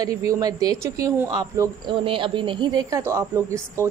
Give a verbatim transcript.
review मैं दे चुकी हूँ, आप लोगों ने अभी नहीं देखा तो आप लोग इसको